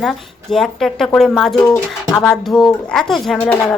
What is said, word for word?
না যে একটা একটা করে মাজো আবার ধো, এত ঝামেলা লাগা।